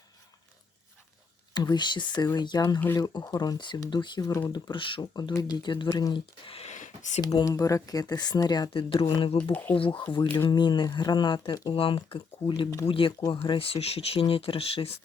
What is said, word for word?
Вищі сили, янголів, охоронців, духів роду, прошу, одведіть, одверніть всі бомби, ракети, снаряди, дрони, вибухову хвилю, міни, гранати, уламки, кулі, будь-яку агресію, що чинять рашисти.